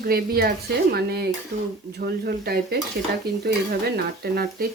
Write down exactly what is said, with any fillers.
gravy আছে, মানে একটু ঝোল ঝোল টাইপের, সেটা কিন্তু এইভাবে নাড়তে নাড়তে